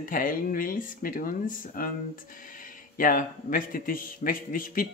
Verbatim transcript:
teilen willst mit uns. Und ja, möchte dich, möchte dich bitten,